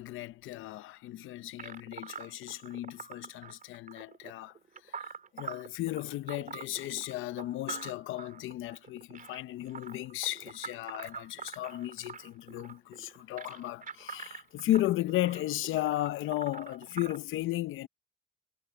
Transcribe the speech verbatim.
regret uh, influencing everyday choices. We need to first understand that uh, you know the fear of regret is, is uh, the most uh, common thing that we can find in human beings, because uh, you know it's, it's not an easy thing to do, because we're talking about the fear of regret is uh, you know uh, the fear of failing.